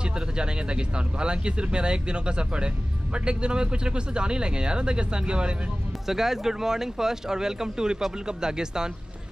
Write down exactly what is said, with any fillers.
अच्छी तरह से जानेंगे दागिस्तान को। हालांकि सिर्फ मेरा एक दिनों का सफर है, बट एक दिनों में कुछ ना कुछ तो जान ही लेंगे यार दागिस्तान के बारे में। So guys good morning first और welcome to Republic of Dagestan.